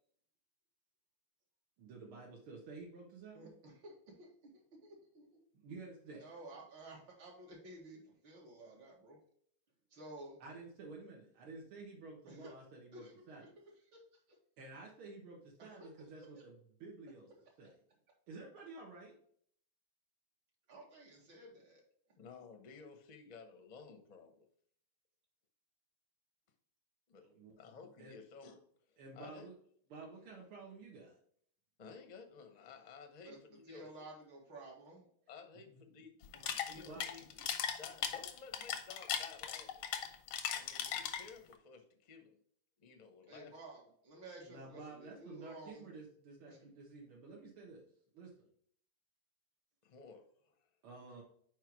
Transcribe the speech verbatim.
Do the Bible still say he broke the Sabbath? You understand? No, I, I, I believe he fulfilled the law, not broke it. So I didn't say, wait a minute. I didn't say he broke the law. I said he broke the Sabbath. And I say he broke the Sabbath because that's what the Biblios say. Is everybody all right? I don't think it said that. No, D O C got a lung problem. But I hope he and, gets over. And Bob, what, Bob, what kind of problem you got? I ain't got none. I, I'd hate That's for the theological problem. I'd hate for D O C to die. Don't let McDonald die laughing. I mean, it'd be terrible for us to kill him. You know what? Hey, Bob, let me ask you now, a question. Bob, that's some dark long... humor this this afternoon, this evening. But let me say this. Listen. What? Uh,